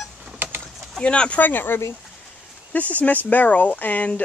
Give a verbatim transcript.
You're not pregnant, Ruby. This is Miss Beryl, and